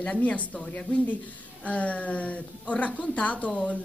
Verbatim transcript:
la mia storia, quindi eh, ho raccontato